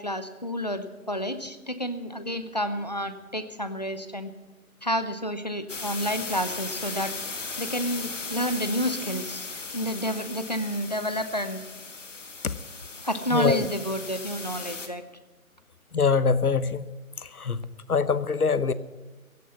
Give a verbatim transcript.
class, school or college, they can again come uh, take some rest and have the social online classes so that they can learn the new skills. They, dev- they can develop and Yeah, acknowledge about the new knowledge, right? yeah, definitely. I completely agree.